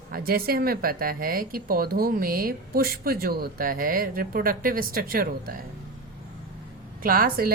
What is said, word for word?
जैसे हमें पता है कि पौधों में पुष्प जो होता है रिप्रोडक्टिव स्ट्रक्चर होता है। क्लास